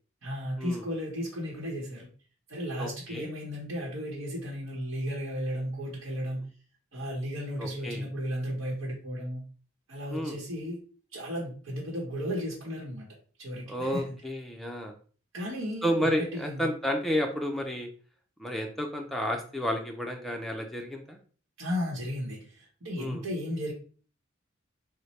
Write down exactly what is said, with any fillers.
ఆ! హ్మ్. తీసుకోలే తీసుకోనీయకుండా చేశారు. సరే లాస్ట్‌కి ఓకే. ఏమైందంటే అటు ఇటు చేసి తను నేను లీగల్‌గా వెళ్ళడం, కోర్ట్‌కెళ్ళడం, ఆహ్, లీగల్ నోటీసులు ఓకే. వచ్చినప్పుడు వీళ్ళందరూ భయపడిపోవడము. అలా హ్మ్. వచ్చేసి చాలా పెద్ద పెద్ద గొడవలు చేసుకున్నారనమాట చివరికి. ఓకే. ఆ! కానీ సో, మరి ఒకటి ఆహ్, తన్ అంటే అప్పుడు మరి, మరి ఎంతో కొంత ఆస్తి వాళ్ళకివ్వడం గాని అలా జరిగిందా? ఆ! జరిగింది. అంటే హ్మ్. ఎంత ఏం జరిగి